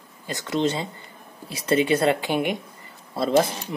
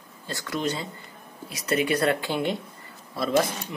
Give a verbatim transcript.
screws हैं, इस तरीके से रखेंगे और बस